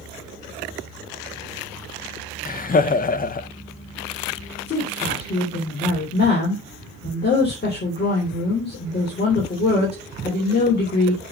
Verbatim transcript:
You've been a married man, and those special drawing rooms and those wonderful words had in no degree